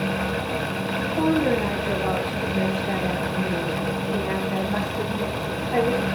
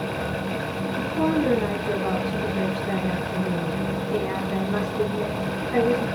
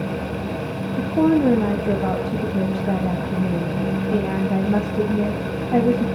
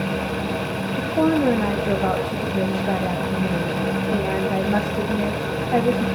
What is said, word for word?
A farmer and I drove out to the bridge that afternoon, and I must admit I was